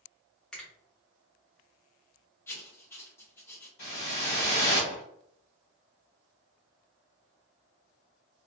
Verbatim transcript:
(no speech)